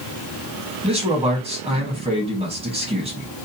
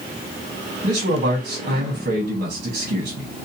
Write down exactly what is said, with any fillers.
Miss Robarts, I am afraid you must excuse me.